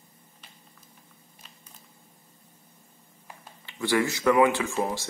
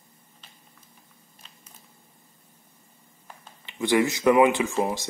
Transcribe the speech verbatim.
Vous avez vu, je suis pas mort une seule fois. Hein.